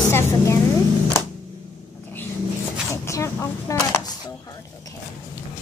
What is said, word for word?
stuff again. Okay. I can't open it. It's so hard. Okay.